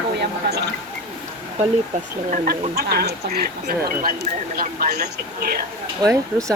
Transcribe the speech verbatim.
Kuya mo pa naman. Palipas lang naman. Palipas lang naman. Uy, Rosa.